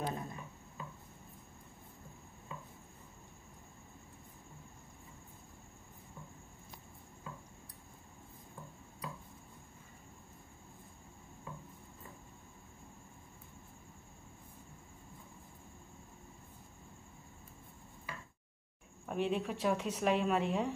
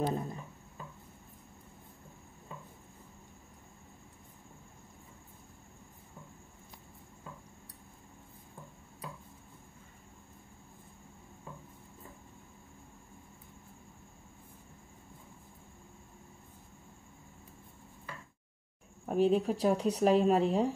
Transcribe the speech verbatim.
बनाना है। अब ये देखो चौथी सिलाई हमारी है।